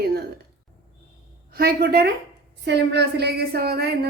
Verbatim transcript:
ചെയ്യുന്നത്. ഹായ് കൂട്ടുകാരെ, സെലിം ബ്ലൗസിലേക്ക് സ്വാഗതം. ഇന്ന്